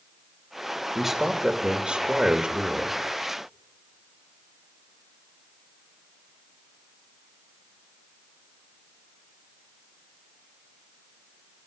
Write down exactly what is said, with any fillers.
We stopped at the Squire's door.